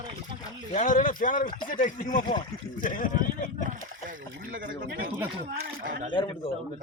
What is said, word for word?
உள்ள